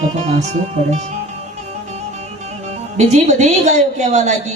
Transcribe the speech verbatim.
તો આંસુ પડે છે. બીજી બધી ગાયો કહેવા લાગી